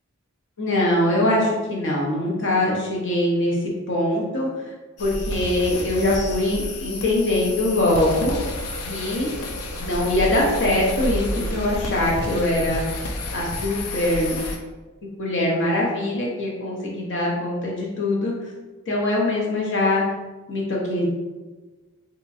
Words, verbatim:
Não, eu acho que não, nunca cheguei nesse ponto, porque eu já fui entendendo logo que não ia dar certo isso de eu achar que eu era a super mulher maravilha, que ia conseguir dar conta de tudo, então eu mesma já me toquei